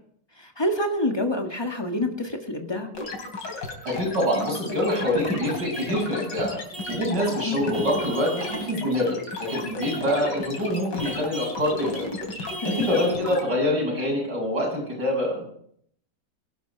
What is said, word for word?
هل فعلًا الجو أو الحالة حوالينا بتفرق في الإبداع؟ أكيد طبعًا، بُص الجو حواليكِ بيفرق كتير في الإبداع، وجود ناس في الشغل وضغط الوقت بيفرق في الدماغ، لكن في البيت بقى الهدوء ممكن يخلّي الأفكار تفضل. أنتِ جربتِ كده تغيّري مكانِك أو وقت الكتابة؟